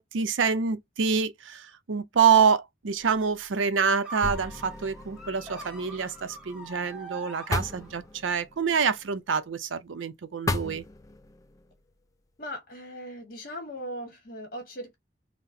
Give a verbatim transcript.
ti senti un po', diciamo, frenata dal fatto che comunque la sua famiglia sta spingendo, la casa già c'è. Come hai affrontato questo argomento con lui? Ma, ehm, diciamo, ehm, ho cer